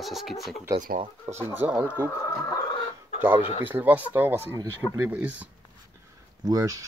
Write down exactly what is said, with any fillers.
Das Skizzen, guck das mal. Da sind sie alle, guck. Da habe ich ein bisschen was da, was übrig geblieben ist. Wurst,